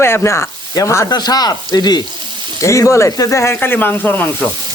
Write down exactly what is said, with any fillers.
আপনি এমন একটা স্বাদ এটি কি বলে দেখেন খালি মাংসর মাংস